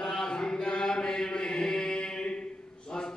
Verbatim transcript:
संगमे